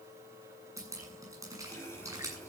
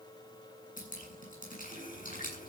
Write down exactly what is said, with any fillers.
(no speech)